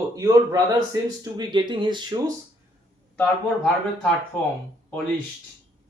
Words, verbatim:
Your brother seems to be getting his shoes. তারপর ভার্বের third form polished.